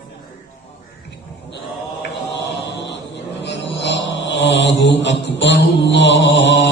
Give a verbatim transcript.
Allahu Akbar.